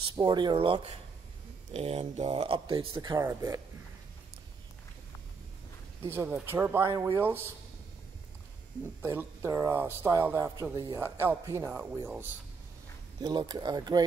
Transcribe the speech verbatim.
sportier look and uh, updates the car a bit. These are the turbine wheels. They, they're uh, styled after the uh, Alpina wheels. They look uh, great.